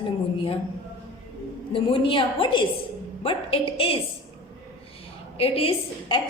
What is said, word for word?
Pneumonia. Pneumonia, what is? But it is. It is